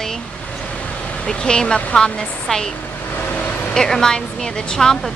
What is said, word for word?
We came upon this site. It reminds me of the Champa